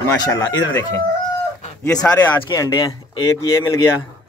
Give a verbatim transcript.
माशाल्लाह। इधर देखें, ये सारे आज के अंडे हैं। एक ये मिल गया,